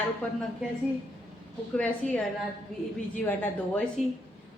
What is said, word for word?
ઉપર નાખ્યા છે, ઉકવ્યા છે અને બીજી વાટા ધોવાય છે